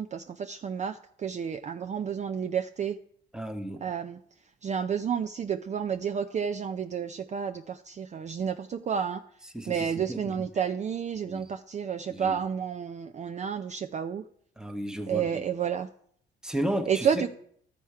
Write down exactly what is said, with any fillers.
parce qu'en fait, je remarque que j'ai un grand besoin de liberté. Ah oui. Euh, j'ai un besoin aussi de pouvoir me dire, ok, j'ai envie de, je sais pas, de partir, euh, je dis n'importe quoi, hein, Si, si, si, mais si. deux semaines en Italie, j'ai besoin de partir, euh, je sais pas, Je- un mois en, en Inde ou je sais pas où. Ah oui, je vois bien. Et, et voilà. Sinon, Et tu toi, du sais,